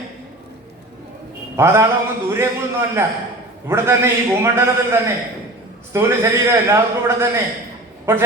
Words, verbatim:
പാതാളമൊന്നും ദൂരെയൊന്നുമല്ല, ഇവിടെ തന്നെ ഈ ഭൂമണ്ഡലത്തിൽ തന്നെ. സ്ഥൂല ശരീരം എല്ലാവർക്കും ഇവിടെ തന്നെ.